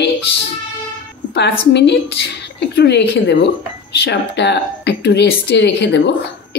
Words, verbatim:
পাঁচ মিনিট একটু রেখে দেব, সবটা একটু রেস্টে রেখে দেব।